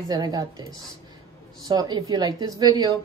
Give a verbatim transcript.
That I got this. So if you like this video,